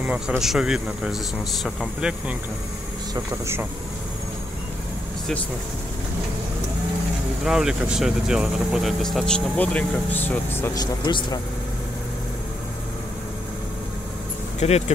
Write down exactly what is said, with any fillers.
Хорошо видно, то есть здесь у нас все комплектненько, все хорошо. Естественно, гидравлика, все это дело работает достаточно бодренько, все достаточно быстро. Каретка